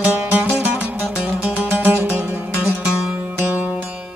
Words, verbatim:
(no speech)